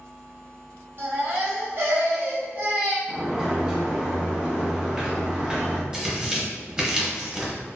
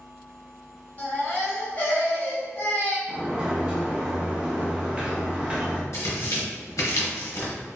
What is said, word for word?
(no speech)